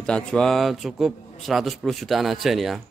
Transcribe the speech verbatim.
Kita jual cukup seratus sepuluh jutaan aja nih ya.